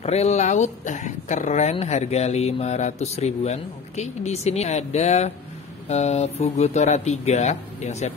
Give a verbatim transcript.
Rel laut keren, harga lima ratus ribuan. Oke, di sini ada uh, Fugotora tiga yang saya